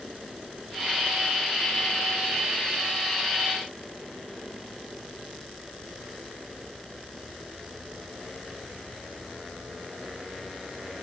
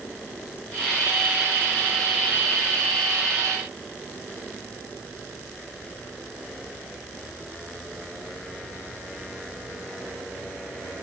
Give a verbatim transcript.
(no speech)